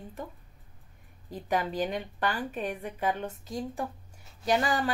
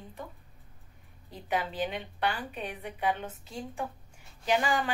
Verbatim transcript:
y también el pan, que es de Carlos quinto. Ya nada más